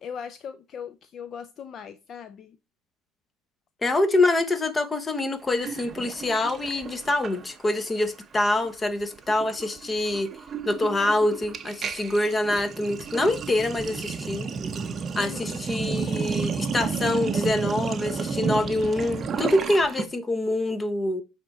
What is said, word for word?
eu acho que eu, que eu, que eu gosto mais, sabe? É, ultimamente eu só tô consumindo coisa assim, policial e de saúde. Coisa assim de hospital, série de hospital, assisti doutor House, assisti Grey's Anatomy, não inteira, mas assisti. Assisti Estação dezenove, assisti nove um, tudo que tem a ver assim com o mundo